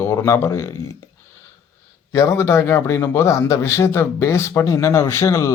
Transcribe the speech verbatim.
ஒரு நபர் இறந்துட்டாங்க அப்படின்னும் போது அந்த விஷயத்தை பேஸ் பண்ணி என்னென்ன விஷயங்கள்